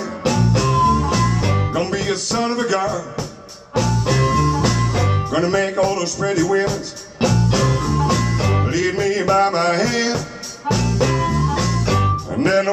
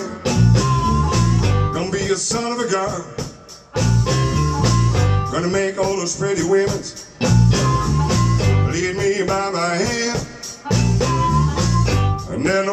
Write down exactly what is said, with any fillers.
Gonna be a son of a gun. Gonna make all those pretty women lead me by my hand. And then